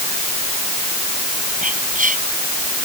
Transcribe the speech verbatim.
H